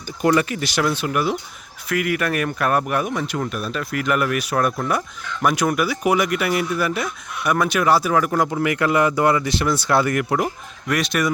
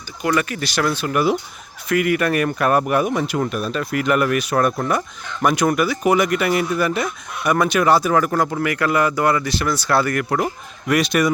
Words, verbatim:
కోళ్ళకి డిస్టర్బెన్స్ ఉండదు, ఫీడ్ గిటంగా ఏం ఖరాబ్ కాదు, మంచిగా ఉంటుంది. అంటే ఫీడ్లలో వేస్ట్ పడకుండా మంచిగా ఉంటుంది. కోళ్ళ గిటంగా ఏంటిదంటే మంచిగా రాత్రి పడుకున్నప్పుడు మేకల ద్వారా డిస్టర్బెన్స్ కాదు. ఇప్పుడు వేస్ట్ ఏదైనా